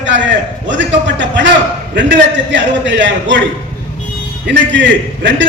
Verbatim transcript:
ஒதுக்கப்பட்ட பணம் ரெண்டு லட்சத்தி அறுபத்தி ஐயாயிரம் கோடி. இன்னைக்கு ரெண்டு